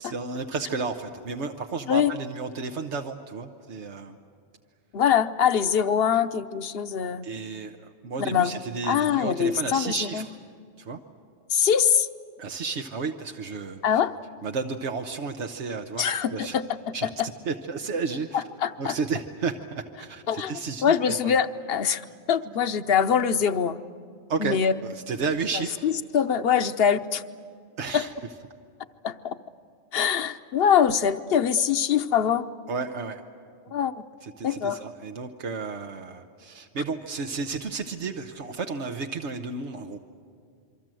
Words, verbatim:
C'est on en est presque là, en fait. Mais moi, par contre, je me rappelle Oui. les numéros de téléphone d'avant, tu vois? C'est, heu Voilà. Ah les zéro un quelque chose, heu, et moi, au début, c'était des des ah, il numéros y de avait téléphone à sans les six zéros. chiffres, tu vois? six? À six chiffres, ah oui, parce que je Ah ouais? ma date de péremption est assez, heu, tu vois? Je suis je suis assez je suis assez âgé, donc c'était c'était six Moi, je chiffres me à l'époque. souviens, moi, j'étais avant le zéro un. OK, Mais heu, bah, c'était à huit bah chiffres. six quand même. Ouais, j'étais à huit. Waouh, je savais pas qu'il y avait six chiffres avant. Ouais, ouais, ouais. Waouh, C'était c'était d'accord. ça et donc heu, mais bon, c'est c'est c'est toute cette idée parce qu'en fait, on a vécu dans les deux mondes, en gros.